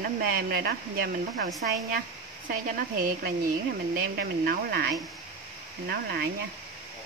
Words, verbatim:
Nó mềm rồi đó, giờ mình bắt đầu xay nha. Xay cho nó thiệt là nhuyễn rồi mình đem ra mình nấu lại. Mình nấu lại nha.